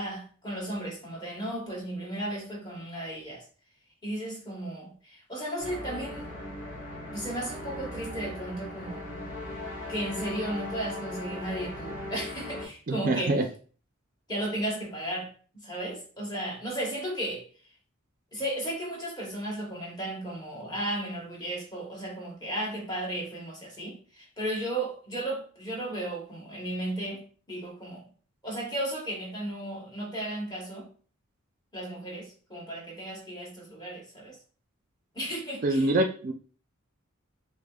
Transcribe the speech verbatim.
ah, con los hombres, como de, no, pues mi primera vez fue con una de ellas. Y dices como, o sea, no sé, también pues, se me hace un poco triste de pronto como que en serio no puedas conseguir nadie tú. Como que ya lo tengas que pagar, ¿sabes? O sea, no sé, siento que sé, sé que muchas personas lo comentan como, ah, me enorgullezco, o sea, como que, ah, qué padre fuimos y así, pero yo, yo lo, yo lo veo como en mi mente, digo como, o sea, qué oso que neta no, no te hagan caso las mujeres, como para que tengas que ir a estos lugares, ¿sabes? Pues mira,